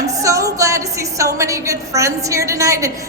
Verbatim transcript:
I'm so glad to see so many good friends here tonight. And